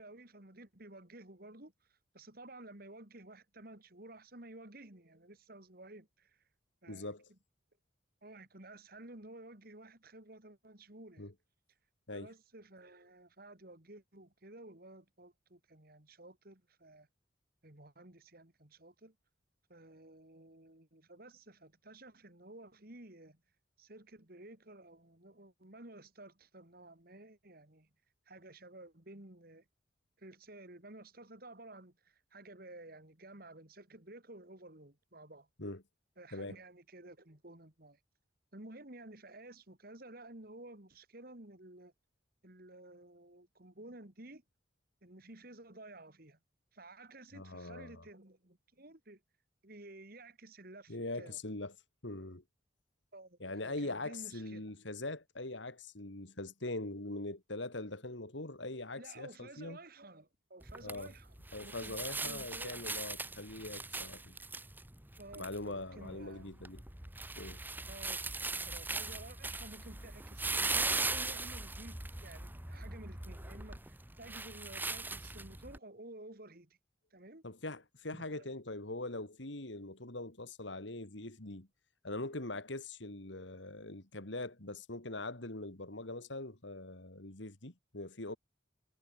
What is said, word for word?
قوي، فالمدير بيوجهه برضه. بس طبعا لما يوجه واحد ثمانية شهور احسن ما يوجهني، يعني لسه اسبوعين. بالظبط. اه هيكون اسهل له ان هو يوجه واحد خبره ثمانية شهور يعني. مم. ايوه. فبس ف- فقعد يوجهه وكده، والولد برضه كان يعني شاطر، فالمهندس يعني كان شاطر. ف... فبس فاكتشف ان هو في سيركت بريكر او مانوال ستارتر نوعا ما، يعني حاجه شبه بين الس- المانوال ستارتر ده عباره عن حاجه بقى يعني جامعه بين سيركت بريكر والاوفرلود مع بعض، مم. حاجه تمام. يعني كده كومبوننت معين. المهم يعني فقاس وكذا، لا ان هو المشكله ان الكومبوننت دي ان في فيزا ضايعه فيها، فعكست فخلت اه، الموتور بي- بيعكس اللف بتاعه. يعكس اللف. مم. اه يعني اي فكانت دي عكس المشكله. الفازات، اي عكس الفازتين من الثلاثه اللي داخلين الموتور، اي عكس لا او يحصل فازه فيهم. رايحه او فازه اه، رايحه او ممكن فازه تكون رايحه تعمل ضايعه. اه تخليه يعكس على طول. اه معلومه فممكن معلومه جديده دي. مم. اه فلو فازه رايحه ممكن تعكس الموتور، او يعمل هيت، يعني حاجه من الاثنين، يا اما تعكس ال- تعكس الموتور او اوفر هيتنج. تمام. طب في ح- في حاجه تاني. طيب هو لو في الموتور ده متوصل عليه في اف دي، انا ممكن ما اعكسش ال- الكابلات، بس ممكن اعدل من البرمجه مثلا الفي اف دي في